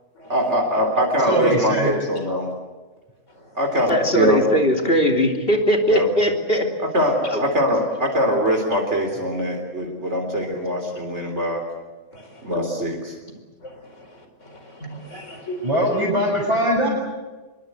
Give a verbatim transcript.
I, I, I kind of lose my head on that one. I kind of, so they say it's crazy. I kind of, I kind of, I kind of rest my case on that. With what I'm taking Washington winning by by six. Well, we about to find out.